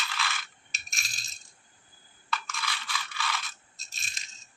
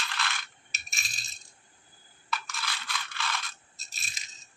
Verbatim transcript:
(no speech)